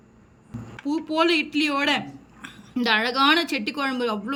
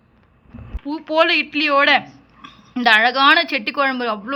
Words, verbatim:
பூ போல் இட்லியோட இந்த அழகான செட்டி குழம்பு அவ்வளோ